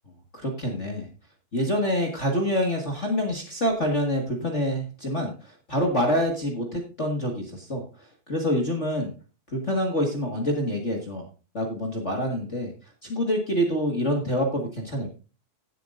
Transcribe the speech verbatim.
어, 그렇겠네. 예전에 가족 여행에서 한 명 식사 관련해 불편했지만 바로 말하지 못했던 적이 있었어. 그래서 요즘은 불편한 거 있으면 언제든 얘기해줘. 라고 먼저 말하는데 친구들끼리도 이런 대화법이 괜찮을까?